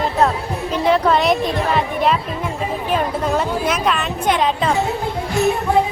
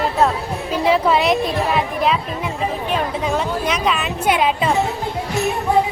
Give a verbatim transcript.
കേട്ടോ. പിന്നെ കുറേ തിരുവാതിര പിന്നെ എന്തൊക്കെയുണ്ട് ഞങ്ങൾ ഞാൻ കാണിച്ചു തരാം കേട്ടോ.